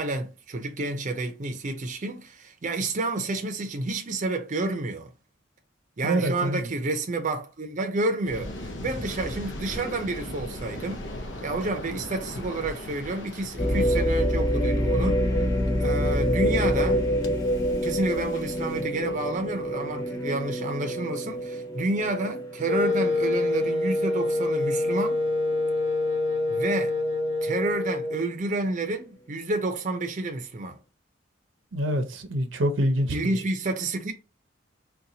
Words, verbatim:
halen çocuk, genç ya da neyse yetişkin, ya İslam'ı seçmesi için hiçbir sebep görmüyor. Yani şu Evet, evet. andaki resme baktığında görmüyor. Ben dışarı, şimdi dışarıdan birisi olsaydım, ya hocam bir istatistik olarak söylüyorum, iki üç sene önce okuduydum bunu. Ee, dünyada, kesinlikle ben bunu İslam ötekine bağlamıyorum ama yanlış anlaşılmasın. Dünyada terörden ölenlerin yüzde doksanı Müslüman ve terörden öldürenlerin yüzde doksan beşi de Müslüman. Evet, çok ilginç. İlginç bir istatistik değil.